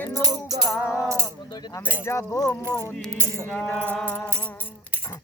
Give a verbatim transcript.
নৌকা আমি যাব মদিনা।